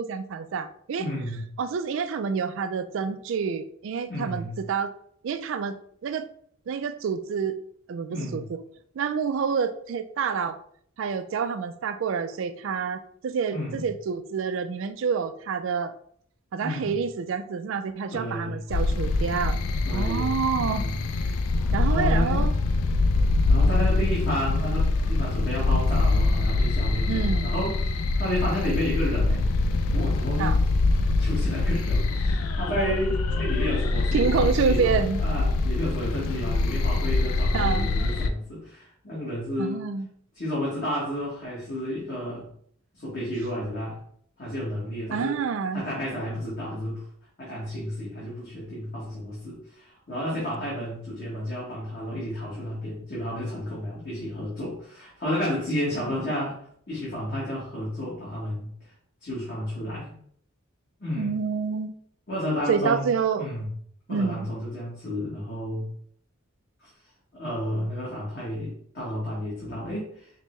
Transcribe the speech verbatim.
互相残杀，因为、嗯、哦，是因为他们有他的证据，因为他们知道，嗯、因为他们那个那个组织呃不不是组织，嗯、那幕后的大佬他有教他们杀过人，所以他这些、嗯、这些组织的人里面就有他的好像黑历史这样子是吗？所以他就要把他们消除掉。嗯、哦，然后呢，然后。然后在那个地方，那个地方准备要爆炸了，把它给消灭掉。嗯、然后他会发现里面有一个人，哇，怎么出现了一个人？他在那里面有什么？凭空出现。啊，里面有什么证据啊？里面发挥一个照片，一个这样子。那个人是，嗯、其实我们知道他是还是一个说悲剧乱的，他是有能力的，但是他刚开始还不知道，就是他刚清醒，他就不确定发生什么事。然后那些反派们、主角们就要帮他，然后一起逃出那边，结果他们就成功了，一起合作。他们就开始机缘巧合下，一群反派就要合作，把他们救出他们出来。嗯，或者当中，嗯，或者当中就这样子，然后，呃，那个反派大老板也知道，哎，